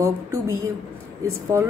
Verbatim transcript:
verb to be is followed